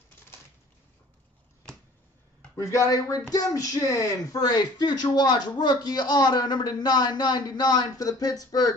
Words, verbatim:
We've got a redemption for a Future Watch rookie auto, number to nine ninety-nine for the Pittsburgh